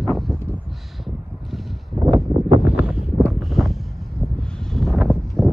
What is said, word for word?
(no speech)